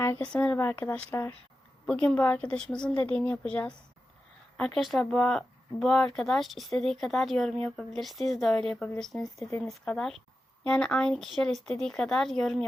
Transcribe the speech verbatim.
Herkese merhaba arkadaşlar. Bugün bu arkadaşımızın dediğini yapacağız. Arkadaşlar bu, bu arkadaş istediği kadar yorum yapabilir. Siz de öyle yapabilirsiniz istediğiniz kadar. Yani aynı kişiler istediği kadar yorum yapabilir.